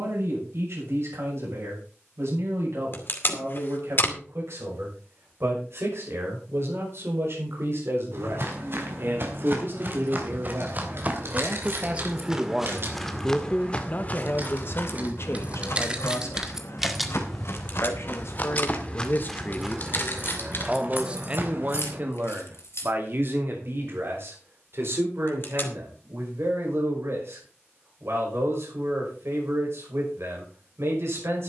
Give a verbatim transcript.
The quantity of each of these kinds of air was nearly double while they were kept in quicksilver, but fixed air was not so much increased as the rest, and phlogistically as air left. And after passing through the water, they appeared not to have been sensibly changed by the process. Directions furnished in this treatise, almost anyone can learn by using a bee dress to superintend them with very little risk, while those who are favorites with them may dispense